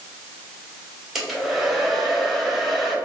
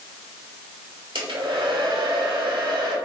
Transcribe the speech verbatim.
(no speech)